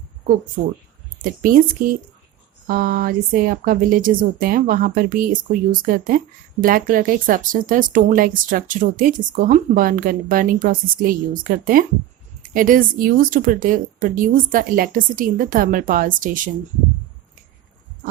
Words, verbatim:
Cook food. That means कि जैसे आपका विलेजेस होते हैं वहाँ पर भी इसको यूज़ करते हैं। ब्लैक कलर का एक सब्सटेंस है, स्टोन लाइक स्ट्रक्चर होती है, जिसको हम बर्न कर बर्निंग प्रोसेस के लिए यूज़ करते हैं। It is use to produce the electricity in the thermal power station.